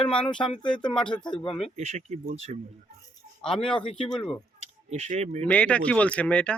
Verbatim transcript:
মানুষ আমি তো তো মাঠে থাকবো। আমি এসে কি বলছে মহিলা? আমি ওকে কি বলবো? এসে মেয়েটা কি বলছে? মেয়েটা